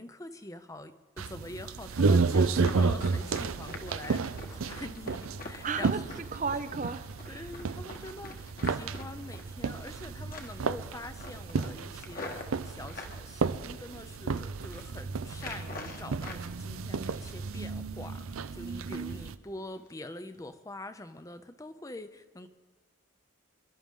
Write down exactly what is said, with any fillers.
客气也好，怎么也好，他们都很细防过来。然后夸一夸。对，他们真的喜欢每天，而且他们能够发现我的一些小巧思，真的是就是很善于找到你今天的一些变化。就你比如你多别了一朵花什么的，他都会能